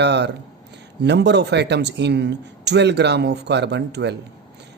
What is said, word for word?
are number of atoms in twelve gram of carbon twelve.